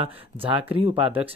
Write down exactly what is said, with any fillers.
झाँक्री उपाध्यक्ष